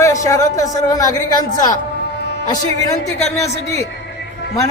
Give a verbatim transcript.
शहरातल्या सर्व नागरिकांचा अशी विनंती करण्यासाठी